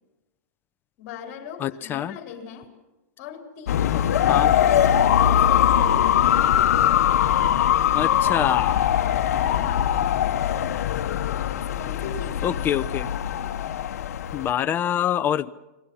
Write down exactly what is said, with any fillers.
बारह लोग अच्छा। खाने वाले हैं और तीन लोग हाँ। सर्व करेंगे। अच्छा। हाँ, तो आसपास कौन सी चीज़ है? Okay okay. बारह और